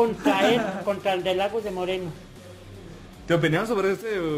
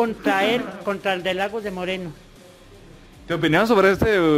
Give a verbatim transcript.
Contra él, contra el de Lagos de Moreno. ¿Te opinás sobre este